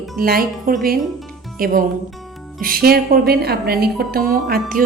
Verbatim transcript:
like করবেন এবং share করবেন আপনার নিকটতম আত্মীয়